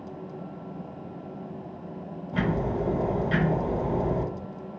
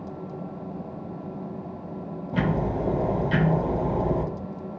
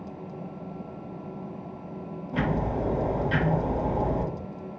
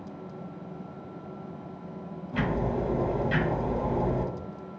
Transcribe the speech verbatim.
(no speech)